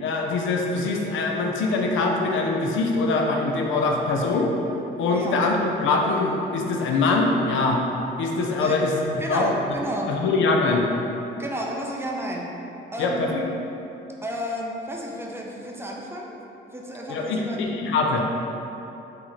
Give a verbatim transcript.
Äh, dieses, du siehst, ein, man zieht eine Karte mit einem Gesicht oder mit dem Ort auf Person und der andere Platten, ist das ein Mann? Ja. Ist das, oder ist genau, Frau? Genau. Also nur ja, nein. Genau, immer so ja, nein. Ja, ähm, perfekt. Äh, weiß ich, willst du anfangen? Willst du einfach ja, ich, ich, Karte.